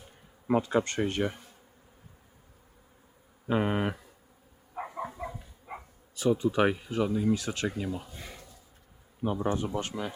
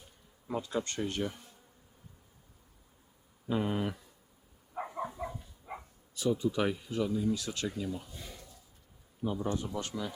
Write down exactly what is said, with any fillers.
Matka przyjdzie. Yy. Co tutaj? Żadnych miseczek nie ma. Dobra, zobaczmy.